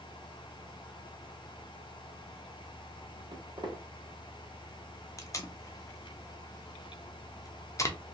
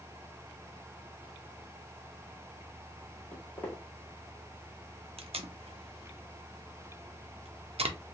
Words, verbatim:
(no speech)